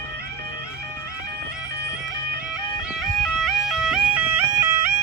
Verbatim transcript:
(no speech)